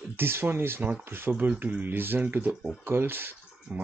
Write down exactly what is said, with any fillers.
This one is not preferable to listen to the vocals.